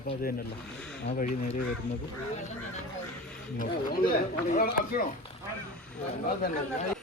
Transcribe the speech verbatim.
അപ്പോൾ അത് തന്നെയല്ല, ആ വഴി നേരെ വരുന്നത്